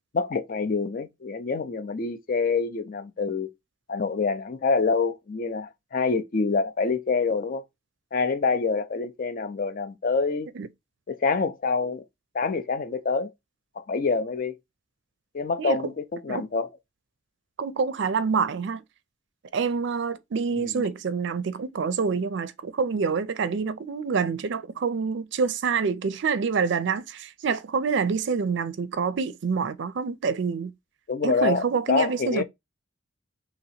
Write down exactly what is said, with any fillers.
mất một ngày đường ấy, thì anh nhớ không nhầm mà đi xe giường nằm từ Hà Nội về Đà Nẵng khá là lâu, như là hai giờ chiều là phải lên xe rồi đúng không, hai đến ba giờ là phải lên xe nằm rồi, nằm tới tới sáng hôm sau tám giờ sáng thì mới tới, hoặc bảy giờ maybe, cái mất Thế là công cũng cái phút nằm thôi. cũng cũng khá là mỏi ha. Em ờ, đi du Ừ. lịch giường nằm thì cũng có rồi nhưng mà cũng không nhiều ấy, với cả đi nó cũng gần chứ nó cũng không chưa xa để cái là đi vào Đà Nẵng, nên là cũng không biết là đi xe giường nằm thì có bị mỏi quá không, tại vì Đúng em rồi khởi đó, không có kinh nghiệm có đi thì xe nếu giường.